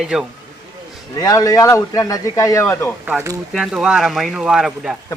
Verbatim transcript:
જવું લઈ આવો લઈ આવો ઉત્તરાયણ નજીક આવી આવે તો હજુ ઉત્તરાયણ તો વાર મહિનો વાર બુડા